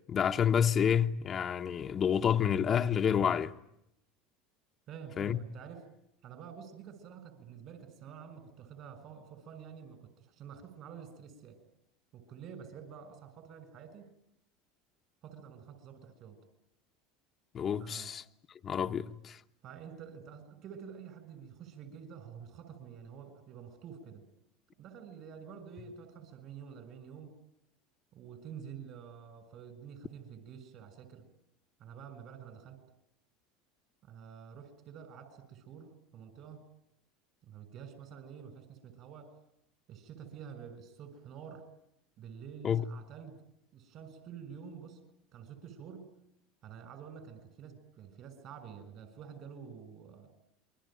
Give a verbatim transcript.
ده عشان بس ايه يعني ضغوطات من الاهل غير واعية. فاهم فاهم. فاهم انت عارف. انا بقى بص، دي كانت الصراحه كانت بالنسبه لي كانت الثانويه العامه كنت واخدها فور فان يعني، ما كنتش عشان اخف من على الاستريس يعني. والكليه بس جت بقى اصعب فتره يعني في حياتي، فتره انا دخلت ضابط احتياط. ف... اوبس. يا نهار ابيض. فانت انت أصلاً كده كده اي حد بيخش في الجيش ده هو بيتخطف من، يعني هو بيبقى مخطوف كده. دخل يعني برضه ايه، تقعد خمسة وأربعين يوم ولا أربعين يوم وتنزل، آه، فالدنيا خفيفه في الجيش عساكر. انا بقى ما بالك انا دخلت، انا رحت كده قعدت ست شهور في منطقه ما بتجيهاش مثلا ايه، ما فيهاش نسمة هواء. الشتاء فيها ب- الصبح نار، بالليل اوب. سقعة تلج، الشمس طول اليوم. بص كانوا ست شهور. انا عايز اقول لك ان كانت في ناس، يعني في ناس صعب يعني، كان في واحد جاله